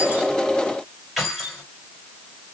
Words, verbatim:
(no speech)